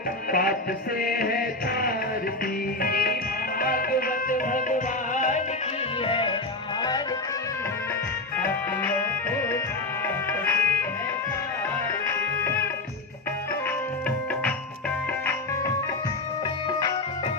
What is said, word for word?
पाप से है तारती, भागवत भगवान की है आरती, पापियों को पाप से है तारती।